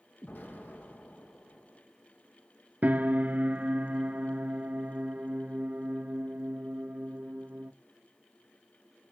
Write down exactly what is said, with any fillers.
(no speech)